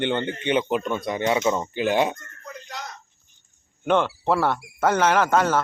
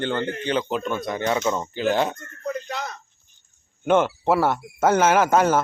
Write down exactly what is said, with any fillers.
இதில் வந்து கீழே கொட்டுறோம் சார், இறக்குறோம் கீழே. இன்னும் போண்ணா தாழ்ண்ணா என்ன தாழ்ண்ணா